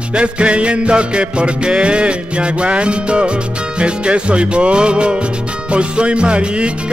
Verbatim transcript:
Estés creyendo que porque me aguanto es que soy bobo o soy marica.